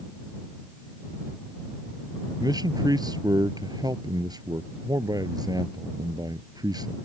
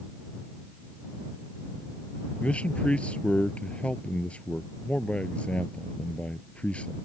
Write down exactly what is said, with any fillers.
Mission priests were to help in this work more by example than by precept.